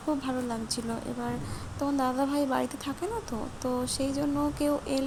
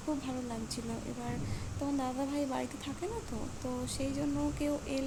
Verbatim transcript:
খুব ভালো লাগছিলো। এবার তখন দাদাভাই বাড়িতে থাকে না তো তো সেই জন্য কেউ এলে